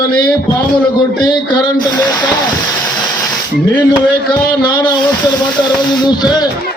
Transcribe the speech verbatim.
పాములు కొట్టి కరెంటు లేక నీళ్లు లేక నానా అవస్థలు పడ్డ రోజు చూస్తే